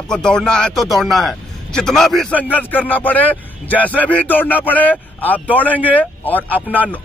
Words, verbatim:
आपको दौड़ना है तो दौड़ना है, जितना भी संघर्ष करना पड़े, जैसे भी दौड़ना पड़े, आप दौड़ेंगे और अपना